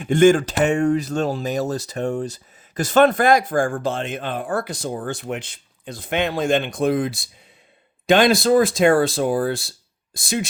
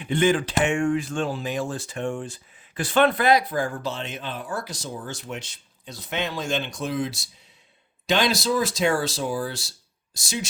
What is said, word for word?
little toes, little nailless toes. Because fun fact for everybody, uh, Archosaurs, which is a family that includes dinosaurs, pterosaurs,